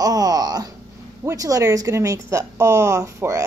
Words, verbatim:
aw. Which letter is going to make the aw for us?